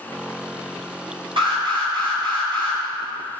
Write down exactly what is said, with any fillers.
(no speech)